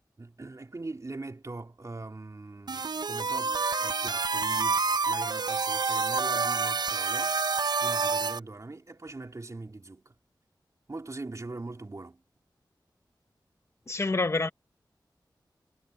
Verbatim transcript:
E quindi le metto um, come top al piatto, quindi la faccio questa cannella di nocciole, di mandorle, perdonami, e poi ci metto i semi di zucca. Molto semplice, però è molto buono. Sembra veramente